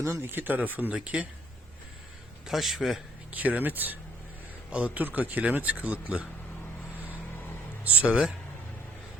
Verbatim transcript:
iki tarafındaki taş ve kiremit, alaturka kiremit kılıklı söve